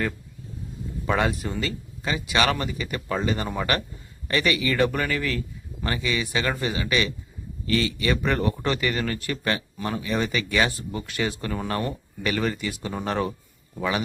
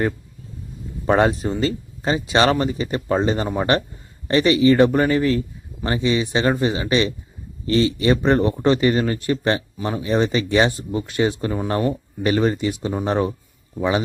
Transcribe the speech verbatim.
పడాల్సి ఉంది, కానీ చాలామందికి అయితే పడలేదన్నమాట. అయితే ఈ డబ్బులు అనేవి మనకి సెకండ్ ఫేజ్ అంటే ఈ ఏప్రిల్ ఒకటో తేదీ నుంచి మనం ఏవైతే గ్యాస్ బుక్ చేసుకుని ఉన్నామో, డెలివరీ తీసుకుని ఉన్నారో వాళ్ళ